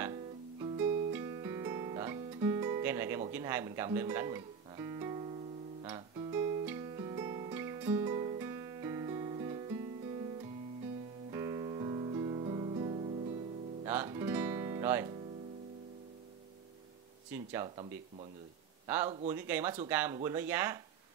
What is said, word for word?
Đó, cây này cây một chín hai mình cầm lên mình đánh mình. À. À. Đó, rồi. Xin chào tạm biệt mọi người. Đó, quên cái cây Matsuka mình quên nói giá.